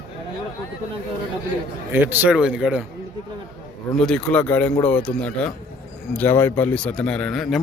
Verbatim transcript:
ఎటు సైడ్ పోయింది గాడ? రెండు దిక్కుల గాడెం కూడా పోతుందట. జవాయిపల్లి సత్యనారాయణ.